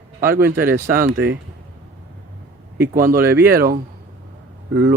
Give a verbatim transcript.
algo interesante, y cuando le vieron, lo